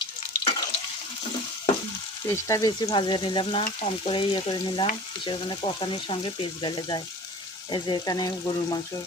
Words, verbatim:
পেঁয়াজটা বেশি ভাজে নিলাম না, কম করে ইয়ে করে নিলাম, কিসের মানে কষানির সঙ্গে পেঁয়াজ গেলে যায়। এই যে এখানে গরুর মাংস